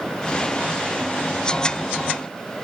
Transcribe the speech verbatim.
(no speech)